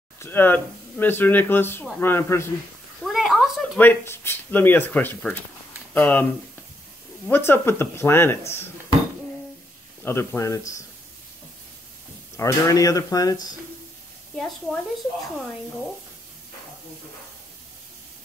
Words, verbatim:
Uh, Mister Nicholas, what? Ryan Person. Well, they also Wait, let me ask a question first. Um, what's up with the planets? Mm. Other planets. Are there any other planets? Yes, one is a triangle.